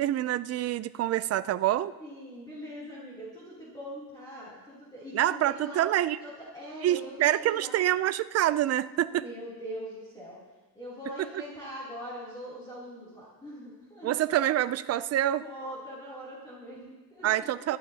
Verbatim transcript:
termina de, de conversar, tá bom? Sim, beleza, amiga. Tudo de bom, tá? Tudo de... E Ah, pra tu obrigada. também. Eu ta- É, E eu vou espero que não enfrentar. tenha machucado, né? Meu Deus do céu. Eu vou lá enfrentar agora os, os alunos lá. Você também vai buscar o seu? Vou, tá na hora também. Ah, então tá